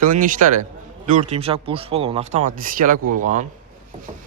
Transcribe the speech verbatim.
Qılınqı işləri. dörd yumşaq burç polon avtomat diskələ qoyulğan.